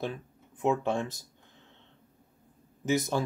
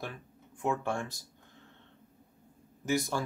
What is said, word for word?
then four times. This